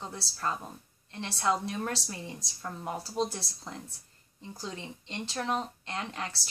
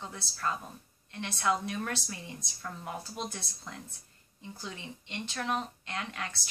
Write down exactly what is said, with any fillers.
this problem and has held numerous meetings from multiple disciplines, including internal and external